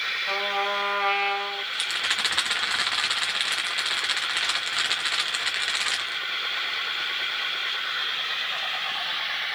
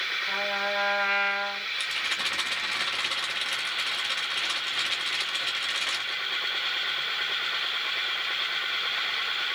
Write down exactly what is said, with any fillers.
(no speech)